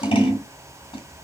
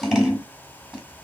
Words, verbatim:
(no speech)